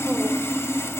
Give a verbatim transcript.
(no speech)